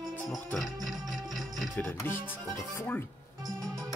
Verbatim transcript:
Was macht er? Entweder nichts oder voll.